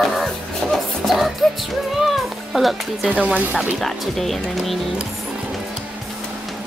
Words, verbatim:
Stuck a trap! Oh look, these are the ones that we got today in the minis.